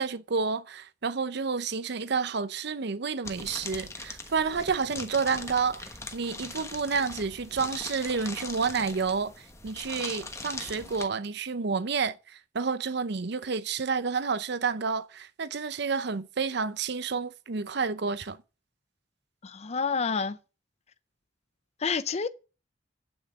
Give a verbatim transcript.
下去锅，然后最后形成一个好吃美味的美食。不然的话，就好像你做蛋糕，你一步步那样子去装饰，例如你去抹奶油，你去放水果，你去抹面，然后之后你又可以吃到一个很好吃的蛋糕，那真的是一个很非常轻松愉快的过程。啊，哎，其实